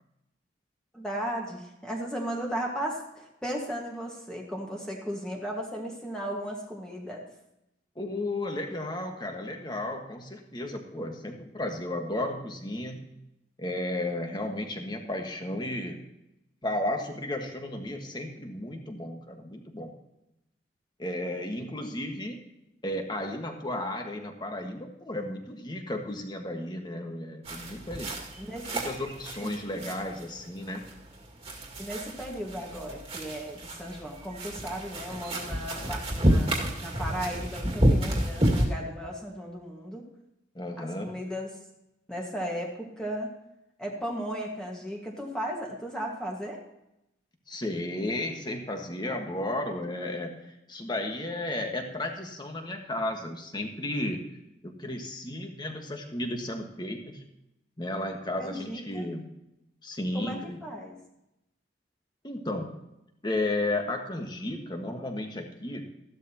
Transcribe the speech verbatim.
Verdade. Essa semana eu estava pensando em você, como você cozinha, para você me ensinar algumas comidas. Pô, legal, cara, legal, com certeza. Pô, é sempre um prazer. Eu adoro cozinha, é realmente a minha paixão e falar sobre gastronomia é sempre muito bom, cara, muito bom. É, e, inclusive, é, aí na tua área, aí na Paraíba, pô, é muito rica a cozinha daí, né? É, tem muitas, Nesse, muitas opções legais, assim, né? nesse período agora, que é de São João, como tu sabe, né, eu moro na, na, na Paraíba, em Campina Grande, no lugar do maior São João do mundo. As Aham. comidas nessa época é pamonha, canjica. Tu faz, tu sabe fazer? Sei, sei fazer, adoro. É, isso daí é, é tradição na minha casa. Eu sempre, eu cresci vendo essas comidas sendo feitas, né? Lá em casa a Canjica? gente, Como é que sim. faz? Então, é, a canjica, normalmente aqui.